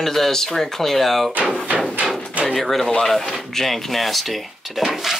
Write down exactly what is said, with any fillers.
Into this, we're gonna clean it out. We're gonna get rid of a lot of jank nasty today.